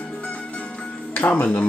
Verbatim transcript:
Common